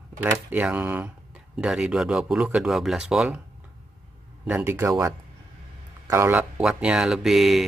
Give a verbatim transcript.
L E D yang dari dua ratus dua puluh ke dua belas volt dan tiga watt. Kalau wattnya lebih